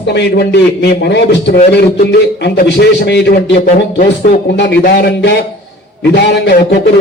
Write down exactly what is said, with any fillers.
మీ మనోభిష్టం నెరవేరుతుంది. అంత విశేషమైనటువంటి యొక్క హోమం తోసుకోకుండా నిదానంగా నిదానంగా ఒక్కొక్కరు